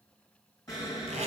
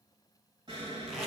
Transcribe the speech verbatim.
(no speech)